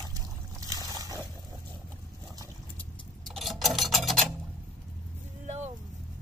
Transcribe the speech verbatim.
(no speech)